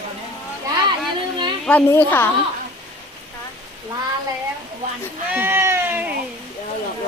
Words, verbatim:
วันนี้ค่ะลาแล้ววัน